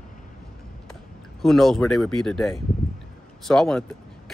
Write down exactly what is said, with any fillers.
who knows where they would be today. So I want to